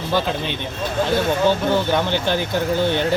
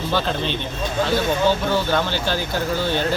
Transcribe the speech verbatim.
ತುಂಬ ಕಡಿಮೆ ಇದೆ. ಆದರೆ ಒಬ್ಬೊಬ್ಬರು ಗ್ರಾಮ ಲೆಕ್ಕಾಧಿಕಾರಿಗಳು ಎರಡೇ